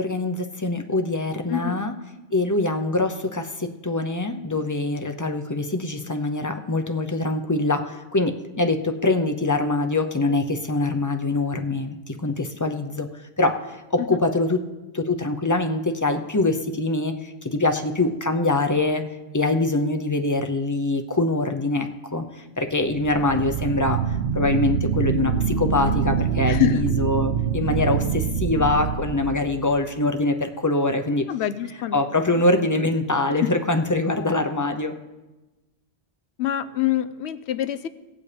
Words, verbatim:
L'organizzazione Mh-mh. odierna e lui ha un grosso cassettone, dove in realtà lui coi vestiti ci sta in maniera molto, molto tranquilla. Quindi mi ha detto: "Prenditi l'armadio", che non è che sia un armadio enorme, ti contestualizzo, però Mh-mh. occupatelo tutto tu tranquillamente che hai più vestiti di me, che ti piace di più cambiare e hai bisogno di vederli con ordine, ecco. Perché il mio armadio sembra probabilmente quello di una psicopatica, perché è diviso in maniera ossessiva con magari i golf in ordine per colore, quindi Vabbè, ho giustamente. proprio un ordine mentale per quanto riguarda l'armadio. Ma, mhmm, mentre per ese